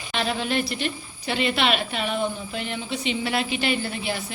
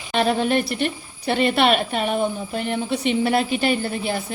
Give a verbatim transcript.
അരകല്ല് വെച്ചിട്ട് ചെറിയ തള തള വന്നു. അപ്പോൾ അതിന് നമുക്ക് സിമ്മിലാക്കിയിട്ടായിരുന്നത് ഗ്യാസ്.